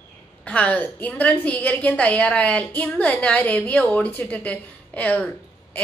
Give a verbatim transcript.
ഇന്ദ്രൻ സ്വീകരിക്കാൻ തയ്യാറായാൽ ഇന്ന് തന്നെ ആ രവിയെ ഓടിച്ചിട്ടിട്ട്